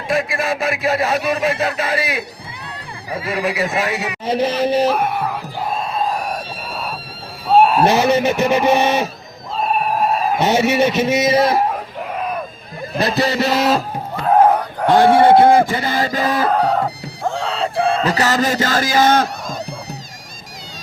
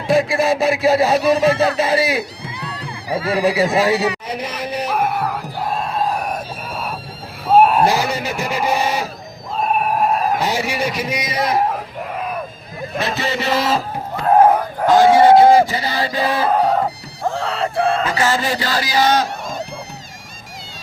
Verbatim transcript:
किनाम भर के हजूर भाई सरदारी हजूर भाई के साई की आले आले लाले मथे बजा हाजी लक्ष्मीर बचे दो हाजी लक्ष्मीर छड़ा दो मुकाबले जारिया